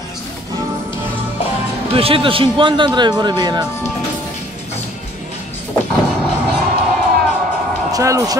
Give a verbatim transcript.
duecentocinquanta andrebbe pure bene. Uccello, uccello.